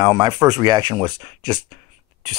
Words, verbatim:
Now, my first reaction was just to